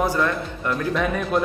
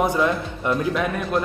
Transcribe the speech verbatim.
है। मेरी बहन ने खोला